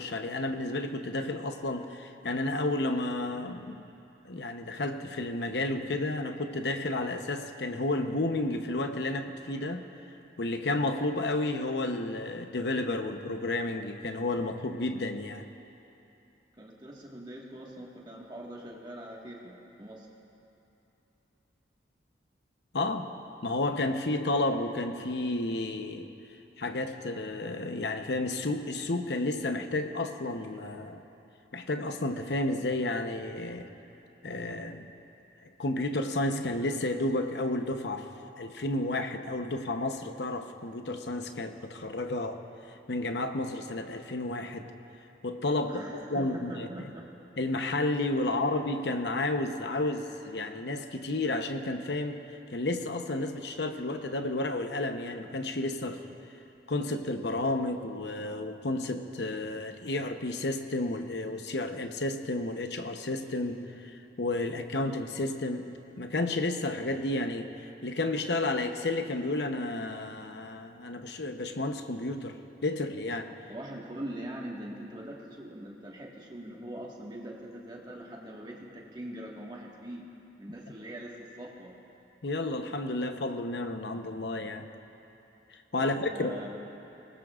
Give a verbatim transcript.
اخش عليه. انا بالنسبه لي كنت داخل اصلا، يعني انا اول لما يعني دخلت في المجال وكده انا كنت داخل على اساس كان هو البومينج في الوقت اللي انا كنت فيه ده، واللي كان مطلوب قوي هو الديفلوبر والبروجرامينج، كان هو المطلوب جدا يعني. كانت لسه في بدايتكم اصلا، فكان الحوار ده شغال على كيف في مصر؟ اه ما هو كان في طلب وكان في حاجات يعني فاهم. السوق السوق كان لسه محتاج اصلا محتاج اصلا انت فاهم ازاي يعني. كمبيوتر ساينس كان لسه يا دوبك اول دفعه في ألفين وواحد، اول دفعه مصر تعرف كمبيوتر ساينس كانت متخرجه من جامعات مصر سنه ألفين وواحد، والطلب المحلي والعربي كان عاوز عاوز يعني ناس كتير، عشان كان فاهم كان لسه اصلا الناس بتشتغل في الوقت ده بالورقه والقلم يعني. ما كانش فيه لسه كونسبت البرامج وكونسبت الاي ار بي سيستم والسي ار ام سيستم والاتش ار سيستم والاكاونتنج سيستم، ما كانش لسه الحاجات دي يعني. اللي كان بيشتغل على اكسل كان بيقول انا انا باشمهندس كمبيوتر ليترلي يعني. واحد فل يعني. ده انت بدات تسوق، انت لحقت تسوق ان هو اصلا بيبدا تلاته تلاته لحد ما بقيت انت الكينج رقم واحد فيه، الناس اللي هي لسه الصفوه. يلا الحمد لله، فضل ونعمه من عند الله يعني. وعلى فكره